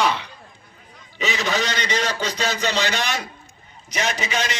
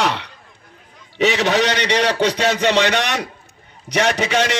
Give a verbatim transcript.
एक भव्य आणि दिव्य कुस्त्यांचं मैदान ज्या ठिकाणी